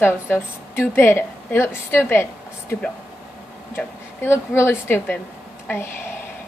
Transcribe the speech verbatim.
so, so stupid. They look stupid. Stupid. I'm joking. They look really stupid. I